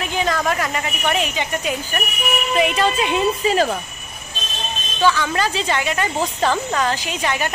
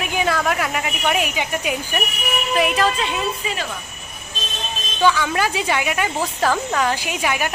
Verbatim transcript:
গিয়ে না আবার কান্নাকাটি করে, এইটা একটা টেনশন। তো এইটা হচ্ছে হিন্দ সিনেমা। তো আমরা যে জায়গাটায় বসতাম সেই জায়গাটা